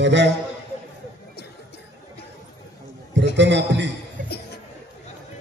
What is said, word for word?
दादा प्रथम आपली